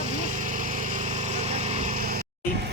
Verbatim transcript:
(no speech)